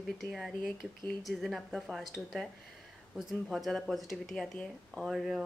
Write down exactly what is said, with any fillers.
positivity आ रही है, क्योंकि जिस दिन आपका फास्ट होता है उस दिन बहुत ज़्यादा पॉजिटिविटी आती है और